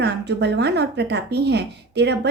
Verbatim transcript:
राम जो बलवान और प्रतापी हैं तेरा